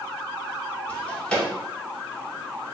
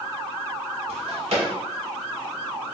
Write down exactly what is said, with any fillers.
(no speech)